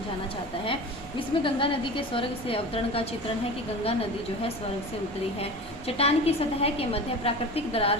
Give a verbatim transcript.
जाना चाहता है। इसमें गंगा नदी के स्वर्ग से अवतरण का चित्रण है कि गंगा नदी जो है स्वर्ग से उतरी है। चट्टान की सतह के मध्य प्राकृतिक दरार